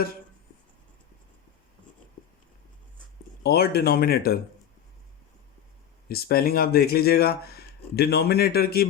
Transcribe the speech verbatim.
और denominator, spelling आप देख लीजिएगा। डिनोमिनेटर की